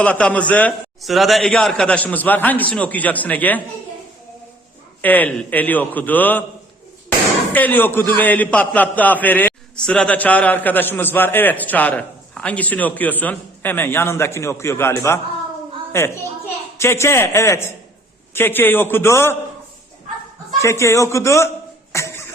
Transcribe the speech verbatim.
Salatamızı. Sırada Ege arkadaşımız var. Hangisini okuyacaksın Ege? El. Eli okudu. Eli okudu ve eli patlattı. Aferin. Sırada Çağrı arkadaşımız var. Evet Çağrı. Hangisini okuyorsun? Hemen yanındakini okuyor galiba. Evet. Keke. Keke. Evet. Keke'yi okudu. Keke'yi okudu.